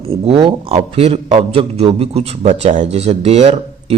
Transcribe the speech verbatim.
गो और फिर ऑब्जेक्ट जो भी कुछ बचा है, जैसे देयर